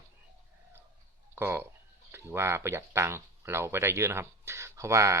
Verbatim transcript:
ก็ถือว่าประหยัดตังค์เราไปได้เยอะนะครับเพราะว่า